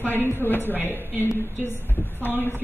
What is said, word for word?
fighting for what's right and just following through.